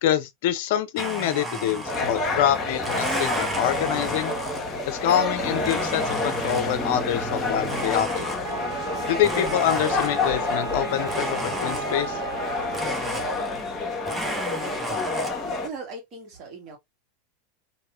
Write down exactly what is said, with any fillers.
Because there's something meditative about tracking and organizing. It's calming and gives sense of control when others have life chaotic. Do you think people underestimate the mental benefit of open space? Well, I think so, you know.